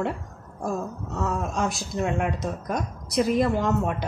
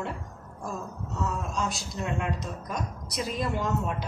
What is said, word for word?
കൂടെ ആവശ്യത്തിന് വെള്ളം എടുത്ത് വെക്കുക. ചെറിയ വാം വാട്ടർ